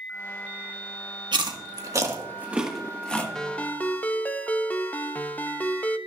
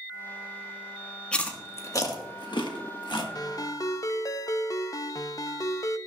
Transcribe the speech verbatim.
(no speech)